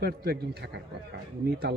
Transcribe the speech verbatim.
একজন থাকার কথা, উনি তালা